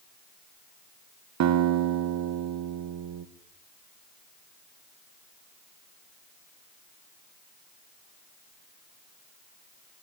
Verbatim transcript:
(no speech)